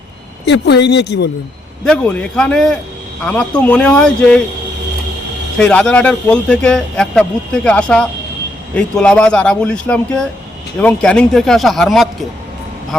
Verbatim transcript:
এই নিয়ে কি বলবেন? দেখুন, এখানে আমার তো মনে হয় যে সেই রাজারহাটের কোল থেকে একটা বুথ থেকে আসা এই তোলাবাজ আরাবুল ইসলামকে এবং ক্যানিং থেকে আসা হারমাতকে